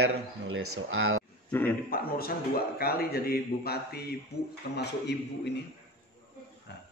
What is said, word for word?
nulis soal. Jadi Pak Nursan dua kali jadi bupati, Bu, termasuk Ibu ini. Nah,